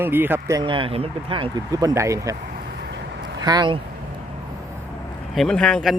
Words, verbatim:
ดีครับแต่งงานเห็นมันเป็นทางขึ้นคือบันไดนะครับห่างให้มันห่างกัน